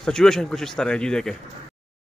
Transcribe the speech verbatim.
Facciamoci anche stare, dite che